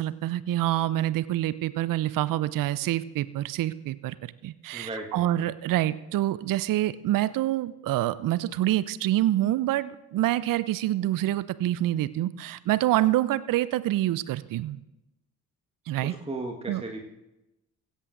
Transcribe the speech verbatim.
लगता था कि हाँ, मैंने देखो ले पेपर का लिफ़ाफ़ा बचाया, सेव पेपर, सेव पेपर करके। राइट। और राइट, तो जैसे मैं तो अ, मैं तो थोड़ी एक्सट्रीम हूँ, बट मैं ख़ैर किसी को दूसरे को तकलीफ़ नहीं देती हूँ। मैं तो अंडों का ट्रे तक रीयूज़ करती हूँ, राइट? उसको तो कैसे री